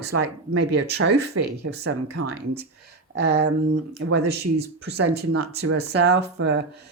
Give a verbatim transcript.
It's like maybe a trophy of some kind, um, whether she's presenting that to herself for